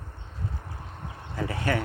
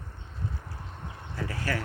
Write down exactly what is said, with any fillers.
อะไร